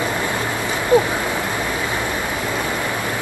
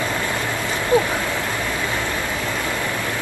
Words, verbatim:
Whew.